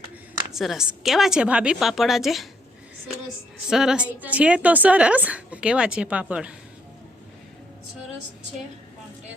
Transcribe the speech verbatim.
સરસ કેવા છે ભાભી પાપડ આજે? સરસ સરસ છે તો સરસ કેવા છે પાપડ? સરસ છે.